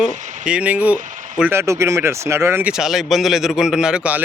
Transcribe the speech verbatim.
Evening ఉల్టా two kilometres నడవడానికి చాలా ఇబ్బందులు ఎదుర్కొంటున్నారు. కాలేజ్